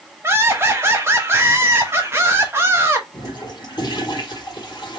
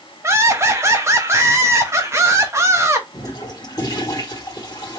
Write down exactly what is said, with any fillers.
(no speech)